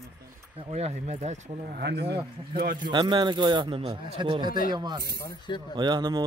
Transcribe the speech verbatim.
Oyoq nima-da, cho'loq. Hammaniki oyoq nima? Oyoq nima?